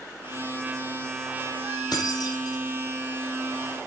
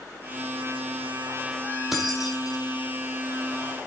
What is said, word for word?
(no speech)